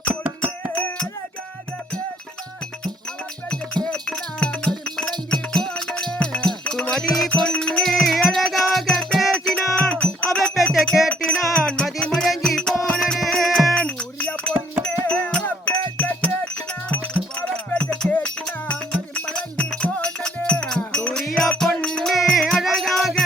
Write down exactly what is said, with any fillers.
சுமதி பொன்னி அழகாக பேசினான் அவ பேச்ச கேட்டினான் மதி மயங்கி போனனே சூரிய பொன்னே அவ பேச்ச கேட்டினான் அவ பேச்ச கேட்டினான் மதி மயங்கி போனனே சூரிய பொன்னி அழகாக